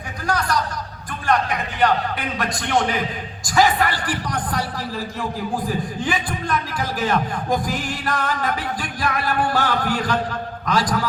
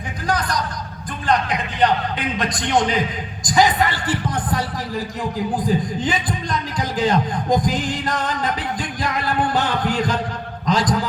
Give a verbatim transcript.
इतना सा जुमला कह दिया इन बच्चियों ने, छह साल की पांच साल की लड़कियों के मुंह से ये जुमला निकल गया, वो फीना नबी यअलमु मा फी गद। आज हम